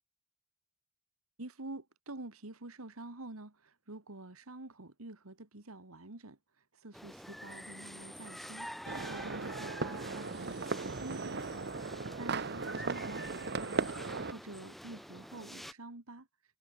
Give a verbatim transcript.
皮肤动物皮肤受伤后呢，如果伤口愈合的比较完整，色素细胞会慢慢再生，这样呢就可以让皮肤恢复新陈。但如果伤口很深，或者愈合后有伤疤，